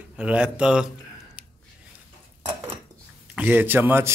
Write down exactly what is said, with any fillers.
रायता, ये चम्मच